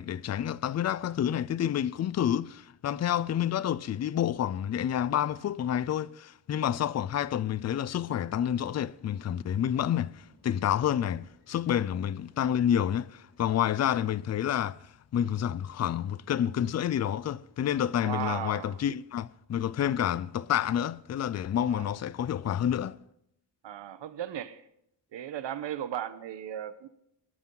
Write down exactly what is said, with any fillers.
để tránh tăng huyết áp các thứ này. Thế thì mình cũng thử làm theo, thì mình bắt đầu chỉ đi bộ khoảng nhẹ nhàng ba mươi phút một ngày thôi. Nhưng mà sau khoảng hai tuần mình thấy là sức khỏe tăng lên rõ rệt, mình cảm thấy minh mẫn này, tỉnh táo hơn này, sức bền của mình cũng tăng lên nhiều nhé. Và ngoài ra thì mình thấy là mình còn giảm được khoảng một cân, một cân rưỡi gì đó cơ. Thế nên đợt này mình là ngoài tập gym à, mình còn thêm cả tập tạ nữa. Thế là để mong mà nó sẽ có hiệu quả hơn nữa. À, hấp dẫn nhỉ. Thế là đam mê của bạn thì